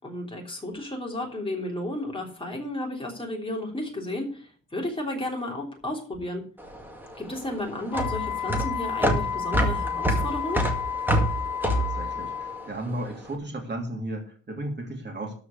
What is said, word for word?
Und exotische Sorten wie Melonen oder Feigen habe ich aus der Region noch nicht gesehen, würde ich aber gerne mal au- ausprobieren. Gibt es denn beim Anbau solcher Pflanzen hier eigentlich besondere Herausforderungen? Tatsächlich. Der Anbau exotischer Pflanzen hier, der bringt wirklich heraus